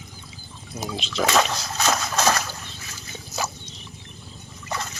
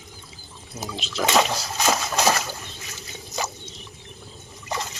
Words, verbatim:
start